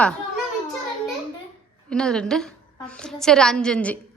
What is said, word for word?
என்னது ரெண்டு? சரி அஞ்சு அஞ்சு